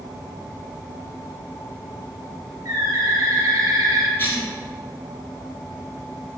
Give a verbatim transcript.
(no speech)